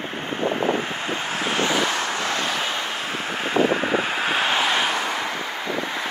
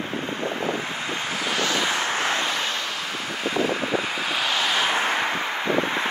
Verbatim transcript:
(no speech)